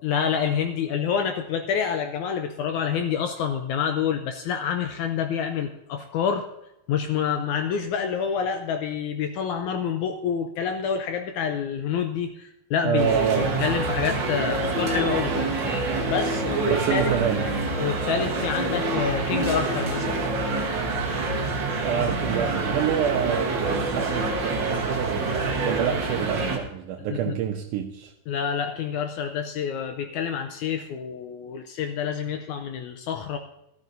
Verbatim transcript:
لا لا، الهندي اللي هو انا كنت بتريق على الجماعه اللي بيتفرجوا على هندي اصلا والجماعه دول، بس لا، عامر خان ده بيعمل افكار. مش ما, ما عندوش بقى اللي هو لا ده بي بيطلع نار من بقه والكلام ده والحاجات بتاع الهنود دي. لا، اه بيتكلم في حاجات آه، افكار حلوه قوي. بس تمثيله والثالث كمان. والثالث في عندك كينج ارثر. اه ده ده اللي هو ولا لا، مش ده مش ده ده كان كينج سبيتش. لا لا، كينج ارثر ده سي... آه، بيتكلم عن سيف، والسيف ده لازم يطلع من الصخره.